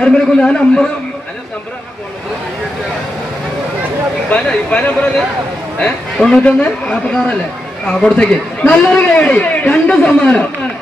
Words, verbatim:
मेरे को number number തൊണ്ണൂറ്റൊന്ന് നാൽപ്പത്താറല്ലേ ആ കൊടുത്തേക്ക് നല്ലൊരു കൈയടി രണ്ട് സമ്മാനം